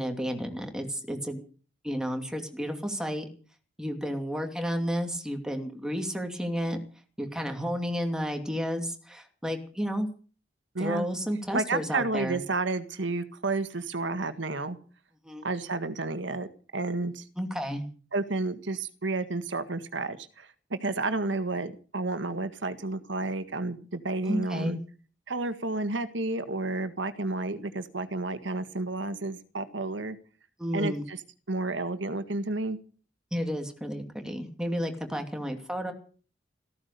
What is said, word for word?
abandon it. It's it's a you know, I'm sure it's a beautiful site. You've been working on this, you've been researching it, you're kinda honing in the ideas, like, you know, Yeah. throw some Like, I've testers out totally there. decided to close the store I have now. Mhm. I just haven't done it yet, and Okay. open just reopen, start from scratch, because I don't know what I want my website to look like. I'm debating on Okay. colorful and happy or black and white because black and white kinda symbolizes bipolar, and it's Mm. just more elegant looking to me. It is really pretty. Maybe like the black and white photo